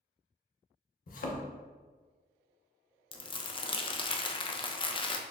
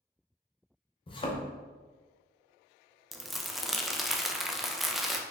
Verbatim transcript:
(no speech)